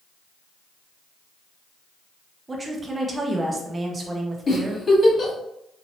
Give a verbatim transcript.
What truth can I tell you? Asked the man, sweating with fear.